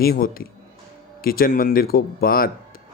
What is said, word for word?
नहीं होती। किचन मंदिर को बात